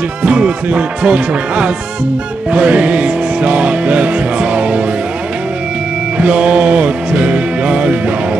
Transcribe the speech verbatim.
Those who torturing us, freaks on the tower, Lord to the Lord.